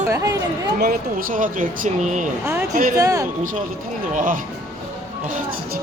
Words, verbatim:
하이랜드요? 그만에 또 오셔가지고 액친이 아 진짜? 하이랜드 오셔가지고 탔는데 와, 와 진짜